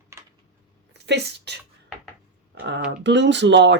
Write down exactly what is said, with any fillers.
fist, uh, Bloom's Law